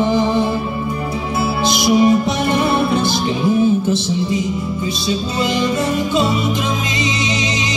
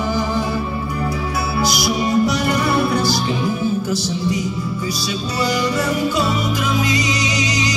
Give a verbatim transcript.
Son palabras que nunca sentí, que se vuelven contra mí.